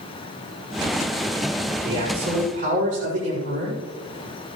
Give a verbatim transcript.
The absolute powers of the emperor